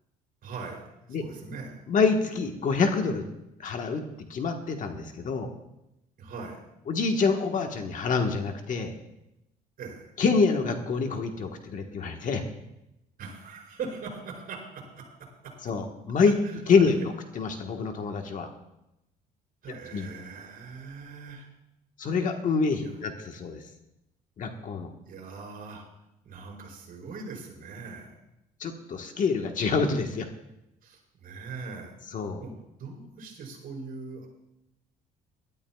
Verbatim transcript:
はい、そうでで、すね。毎月ごひゃくドル払うって決まってたんですけど、はい。おじいちゃんおばあちゃんに払うんじゃなくて、ええ。ケニアの学校に小切手を送ってくれって言われて、そう、毎月ケニアにはい。送ってました、僕の友達は。へ月に。え。それが運営費いや、になってたそうです。学校の。いや、なんかすごいですね。ちょっとスケールが違うんですよ。ねえ。もう、そう。どうしてそういう